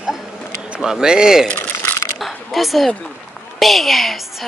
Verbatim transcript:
It's my man. That's a big ass toe.